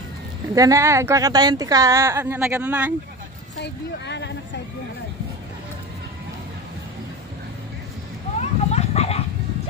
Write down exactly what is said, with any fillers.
Diyan na, kwa ka tayong tika, na gano'n na. Side view, ala, anak side view.